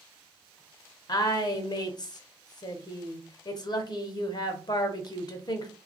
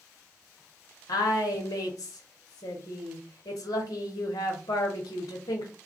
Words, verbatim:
"Aye, mates," said he, "it's lucky you have barbecue to think